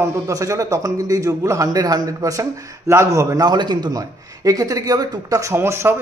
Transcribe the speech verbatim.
অন্তর্দশা চলে তখন কিন্তু এই যোগগুলো হান্ড্রেড হান্ড্রেড পার্সেন্ট লাগু হবে, না হলে কিন্তু নয়। এক্ষেত্রে কী হবে, টুকটাক সমস্যা হবে।